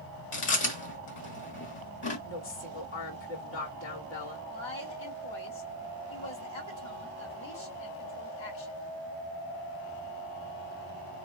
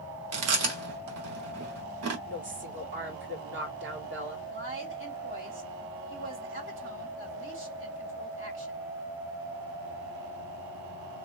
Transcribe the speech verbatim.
No single arm could have knocked down Bella. Lithe and poised, he was the epitome of leash and controlled action.